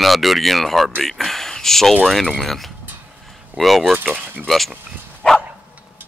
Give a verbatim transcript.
And I'll do it again in a heartbeat. Solar and the wind. Well worth the investment.